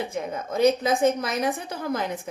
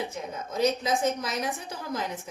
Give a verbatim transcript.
लग जाएगा, और एक प्लस एक माइनस है तो हम माइनस